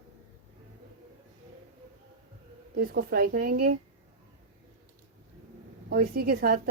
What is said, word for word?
तो इसको फ्राई करेंगे और इसी के साथ